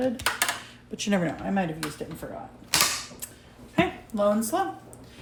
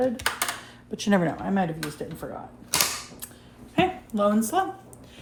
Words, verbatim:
But you never know. I might have used it and forgot. Okay, low and slow.